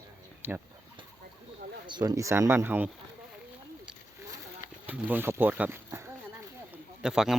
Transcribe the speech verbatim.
ครับส่วนอีสานบ้านเฮาบนข้าวโพดครับแต่ฝัก